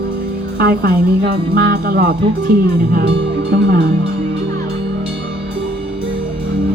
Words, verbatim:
ป้ายไฟนี่ก็มาตลอดทุกทีนะคะต้องมา